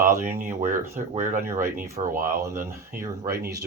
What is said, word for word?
bothering you, wear, wear it on your right knee for a while, and then your right knee's